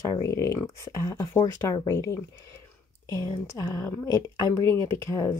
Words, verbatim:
star ratings, uh, a four star rating. And um, it I'm reading it because